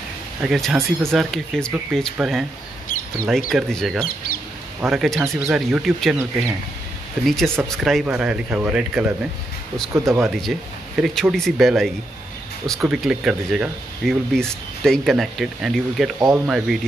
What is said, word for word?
अगर झांसी बाज़ार के फेसबुक पेज पर हैं तो लाइक कर दीजिएगा, और अगर झांसी बाज़ार यूट्यूब चैनल पे हैं तो नीचे सब्सक्राइब आ रहा है लिखा हुआ रेड कलर में, उसको दबा दीजिए। फिर एक छोटी सी बेल आएगी, उसको भी क्लिक कर दीजिएगा। We will be staying connected and you will get all my video.